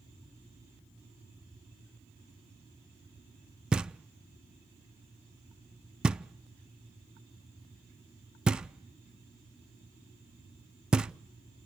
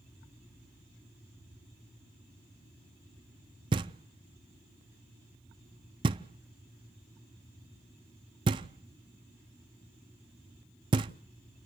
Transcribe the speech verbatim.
(no speech)